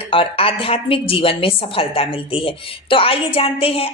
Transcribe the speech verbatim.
और आध्यात्मिक जीवन में सफलता मिलती है। तो आइए जानते हैं